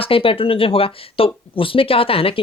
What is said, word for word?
कहीं पेट्रोनिज्म होगा। तो उसमें क्या होता है ना कि